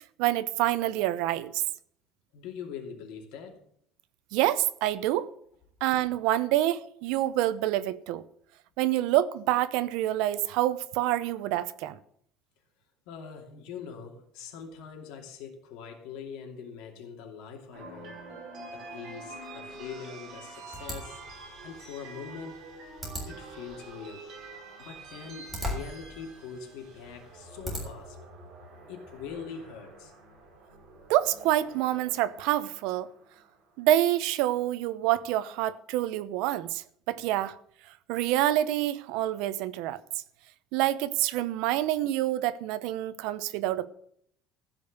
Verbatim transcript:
when it finally arrives. Do you really believe that? Yes, I do. And one day you will believe it too. When you look back and realize how far you would have come. Uh, you know, sometimes I sit quietly and imagine the life I want, the peace, the freedom, the success, and for a moment it feels real. But then reality pulls me back so fast. It really hurts. Those quiet moments are powerful. They show you what your heart truly wants. But yeah, reality always interrupts. Like it's reminding you that nothing comes without a